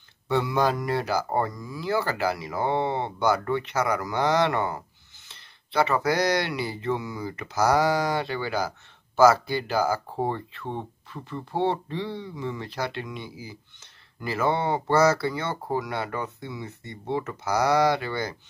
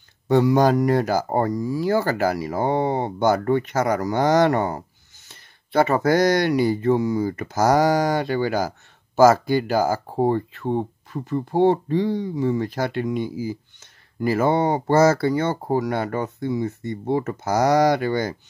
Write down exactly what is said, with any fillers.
Bemane onyo kadani lo badu cara romano. Jatope ni jumu tepa deweda pakida aku chu pupupo du mumechate ni ni lo pwa kenyo kona do simusi bo tepa dewe